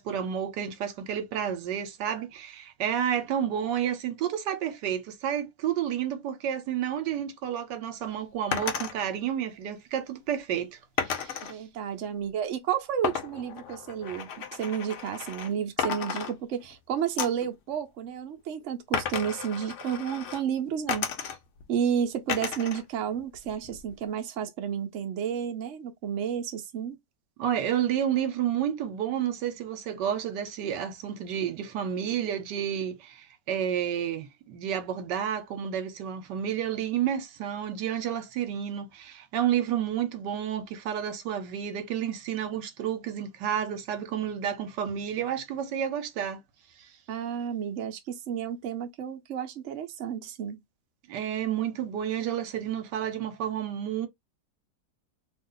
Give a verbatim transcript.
por amor, que a gente faz com aquele prazer, sabe? É, ah, é tão bom e assim tudo sai perfeito, sai tudo lindo, porque assim, na onde a gente coloca a nossa mão com amor, com carinho, minha filha, fica tudo perfeito. Verdade, amiga. E qual foi o último livro que você leu? Que você me indicar, assim, um livro que você me indica, porque como assim, eu leio pouco, né? Eu não tenho tanto costume assim de ir com, com livros, não. E se pudesse me indicar um que você acha assim que é mais fácil para mim entender, né? No começo, assim. Olha, eu li um livro muito bom, não sei se você gosta desse assunto de, de família, de, eh, de abordar como deve ser uma família. Eu li Imersão, de Ângela Cirino. É um livro muito bom, que fala da sua vida, que lhe ensina alguns truques em casa, sabe como lidar com família. Eu acho que você ia gostar. Ah, amiga, acho que sim, é um tema que eu, que eu acho interessante, sim. É muito bom. E Ângela Cirino fala de uma forma muito